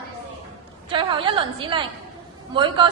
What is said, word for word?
最後一輪指令，每個